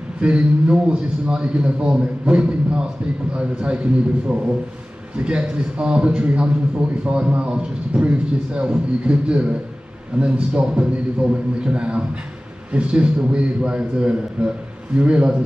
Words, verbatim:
feeling nauseous and like you're going to vomit, whipping past people that have overtaken you before, to get to this arbitrary one hundred forty-five miles just to prove to yourself that you could do it, and then stop and nearly vomit in the canal. It's just a weird way of doing it, but you realise